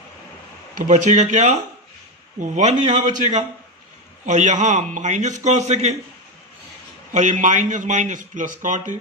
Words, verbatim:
तो बचेगा क्या, वन यहाँ बचेगा और यहाँ माइनस कॉस सेकेंड और ये माइनस माइनस प्लस कॉट है।